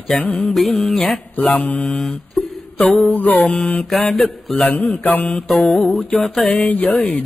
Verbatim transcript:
chẳng biến nhát lòng. Tu gồm cả đức lẫn công, tu cho thế giới